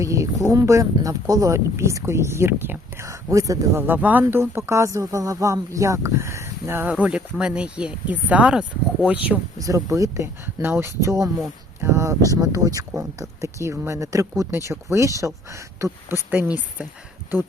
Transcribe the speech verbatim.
клумби навколо Альпійської гірки. Висадила лаванду, показувала вам, як ролик в мене є. І зараз хочу зробити на ось цьому шматочку, такий в мене трикутничок вийшов, тут пусте місце. Тут